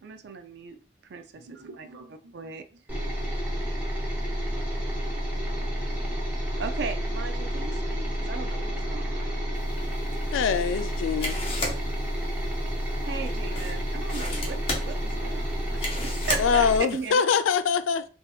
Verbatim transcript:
I'm just gonna mute Princess's mic real quick. Okay, mind you, can you speak? Because I don't know what's going on. Hey, it's Gina. Hey, Gina. I don't know what, what was going on. Oh.